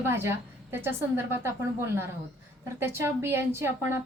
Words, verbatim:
भाज्या त्याच्या संदर्भात आपण बोलणार आहोत. तर त्याच्या बियांची आपण